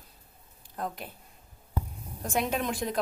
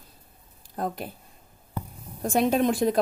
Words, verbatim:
okay, so centre முடிச்சதுக்கு